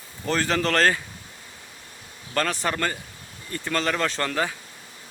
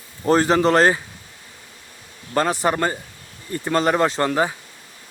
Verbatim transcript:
O yüzden dolayı bana sarma ihtimalleri var şu anda.